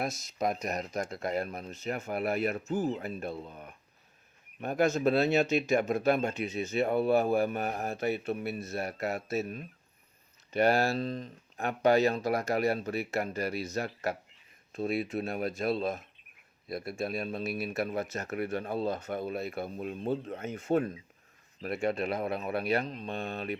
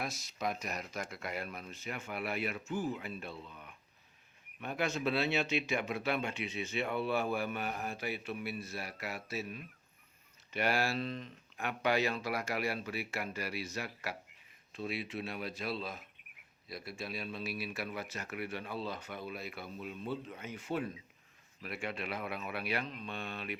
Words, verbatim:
pada harta kekayaan manusia, fala yarbu indallah, maka sebenarnya tidak bertambah di sisi Allah. Wa ma ataitum min zakatin, dan apa yang telah kalian berikan dari zakat, turiduna wajhallah, ya kalian menginginkan wajah keridhaan Allah, faulaika humul mud'ifun, mereka adalah orang-orang yang melipat